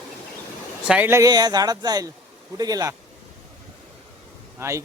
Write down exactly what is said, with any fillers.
साईडला घे, या झाडात जाईल. कुठे गेला? हा